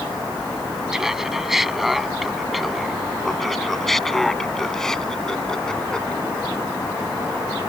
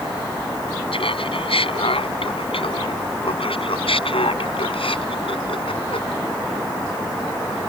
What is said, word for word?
Definition, I don't tell you. I'm just not scared to death.